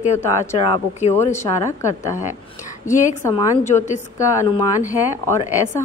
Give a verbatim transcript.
के उतार चढ़ावों की ओर इशारा करता है। ये एक समान ज्योतिष का अनुमान है और ऐसा